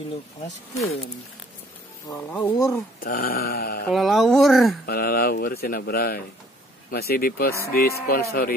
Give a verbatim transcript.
Dilepaskan. Kalau laur. Kalau laur. Kalau laur Cina Bray. Masih di pos di sponsori.